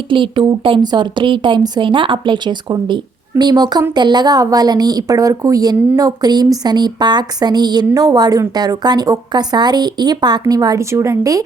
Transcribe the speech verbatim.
Weekly two times are three times అయినా apply చేసుకోండి. మీ ముఖం తెల్లగా అవ్వాలని ఇప్పటివరకు ఎన్నో క్రీమ్స్ అని ప్యాక్స్ అని ఎన్నో వాడి ఉంటారు, కానీ ఒక్కసారి ఈ ప్యాక్ని వాడి చూడండి.